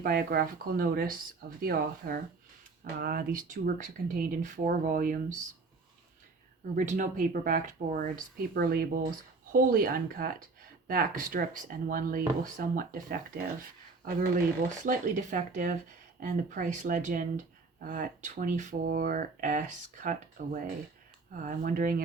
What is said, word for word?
biographical notice of the author. Uh, these two works are contained in four volumes. Original paperbacked boards, paper labels, wholly uncut, back strips, and one label somewhat defective. Other label slightly defective, and the price legend uh, twenty-four S cut away. Uh, I'm wondering